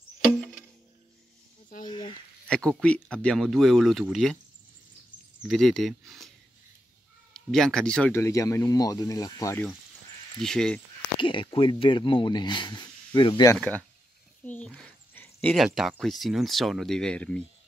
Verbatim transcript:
Ecco qui abbiamo due oloturie, vedete? Bianca di solito le chiama in un modo nell'acquario, dice che è quel vermone, vero Bianca? Sì. In realtà questi non sono dei vermi,